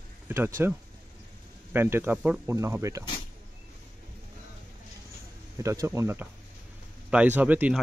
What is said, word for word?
এটা হচ্ছে প্যান্টের কাপড়, ওড়না হবে এটা, এটা হচ্ছে ওড়নাটা। প্রাইস হবে তিন